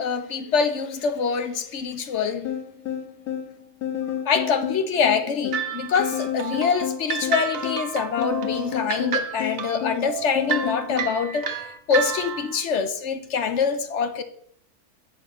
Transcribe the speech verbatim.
uh, people use the word spiritual, I completely agree because real spirituality is about being kind and uh, understanding, not about posting pictures with candles or